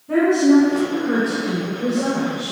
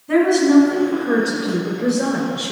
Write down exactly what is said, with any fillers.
There was nothing for her to do but resign.